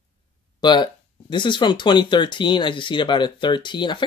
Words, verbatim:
But this is from twenty thirteen. As you see, about a thirteen. I